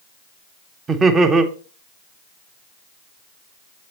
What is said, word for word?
(no speech)